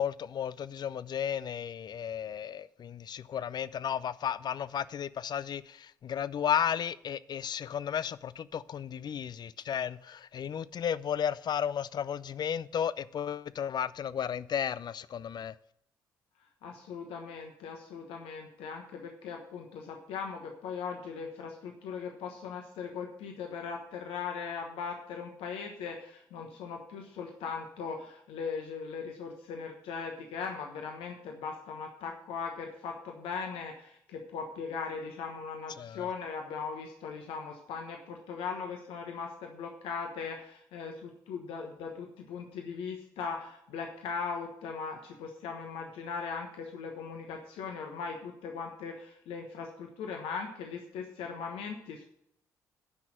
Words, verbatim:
molto, molto disomogenei, e quindi sicuramente no, va fa- vanno fatti dei passaggi graduali e, e secondo me soprattutto condivisi, cioè è inutile voler fare uno stravolgimento e poi trovarti una guerra interna, secondo me. Assolutamente, assolutamente, anche perché appunto sappiamo che poi oggi le infrastrutture che possono essere colpite per atterrare e abbattere un paese non sono più soltanto le, le risorse energetiche, eh, ma veramente basta un attacco hacker fatto bene che può piegare, diciamo, una nazione. Certo. Abbiamo visto, diciamo, Spagna e Portogallo che sono rimaste bloccate eh, su tu- da da tutti i punti di vista, blackout, ma ci possiamo immaginare anche sulle comunicazioni, ormai tutte quante le infrastrutture, ma anche gli stessi armamenti